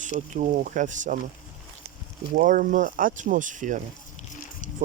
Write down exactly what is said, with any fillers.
so to have some warm atmosphere